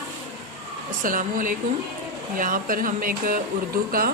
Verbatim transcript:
अस्सलामुअलैकुम। यहाँ पर हम एक उर्दू का